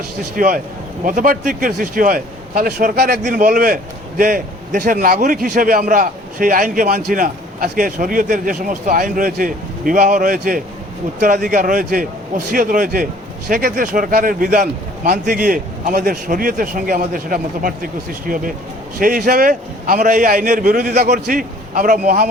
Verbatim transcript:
সৃষ্টি হয়, মতপার্থক্যের সৃষ্টি হয়, তাহলে সরকার একদিন বলবে যে দেশের নাগরিক হিসেবে আমরা সেই আইনকে মানছি না। আজকে শরীয়তের যে সমস্ত আইন রয়েছে, বিবাহ রয়েছে, উত্তরাধিকার রয়েছে, ওসিয়ত রয়েছে, সেক্ষেত্রে সরকারের বিধান মানতে গিয়ে আমাদের শরীয়তের সঙ্গে আমাদের সেটা মতপার্থক্য সৃষ্টি হবে। সেই হিসাবে আমরা এই আইনের বিরোধিতা করছি। আমরা মহা